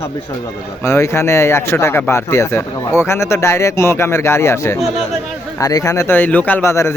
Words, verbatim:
মানে ওইখানে একশো টাকা বাড়তি আছে, ওখানে তো ডাইরেক্ট মোকামের গাড়ি আসে, আর এখানে তো এই লোকাল বাজারে